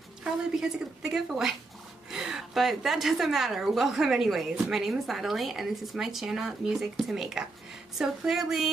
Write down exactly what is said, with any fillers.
Probably because of the giveaway. But that doesn't matter. Welcome anyways. My name is Natalie and this is my channel, Music to Makeup. So clearly